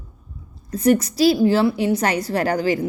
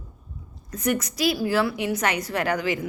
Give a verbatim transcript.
Sixty mu M in size വരെ അത് വരുന്നത്.